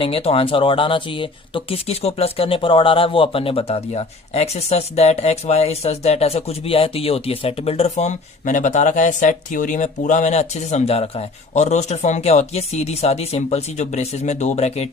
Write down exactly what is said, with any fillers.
देंगे तो answer odd आना चाहिए। तो किस किस को प्लस करने पर ऑड आ रहा है वो अपन ने बता दिया। X is such that, x Y is such that, ऐसा कुछ भी आए तो ये होती है सेट बिल्डर फॉर्म। मैंने बता रखा है सेट थ्योरी में, पूरा मैंने अच्छे से समझा रखा है। और रोस्टर फॉर्म क्या होती है, सीधी सादी सिंपल सी, जो ब्रेसेस में दो ब्रैकेट